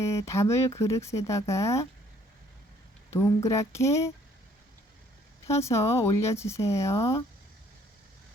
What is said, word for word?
담을 그릇에다가 동그랗게 펴서 올려주세요.